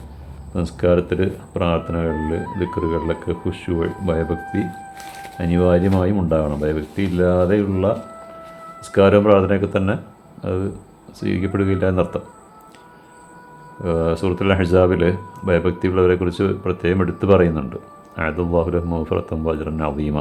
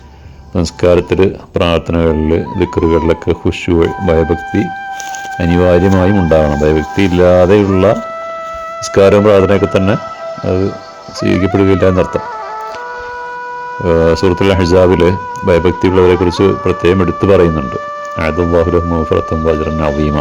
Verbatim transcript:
നമസ്കാരത്തിൽ, പ്രാർത്ഥനകളിൽ, ദിക്റുകളിലൊക്കെ ഖുശൂ, ഭയഭക്തി അനിവാര്യമായും ഉണ്ടാകണം. ഭയഭക്തി ഇല്ലാതെയുള്ള നമസ്കാരവും പ്രാർത്ഥനയൊക്കെ തന്നെ അത് സ്വീകരിക്കപ്പെടുകയില്ല എന്നർത്ഥം. സൂറത്തുൽ അഹ്സാബിൽ ഭയഭക്തിയുള്ളവരെ കുറിച്ച് പ്രത്യേകം എടുത്തു പറയുന്നുണ്ട്. അഅദല്ലാഹു ലഹും മഗ്ഫിറത്തൻ വഅജ്റൻ അദീമ.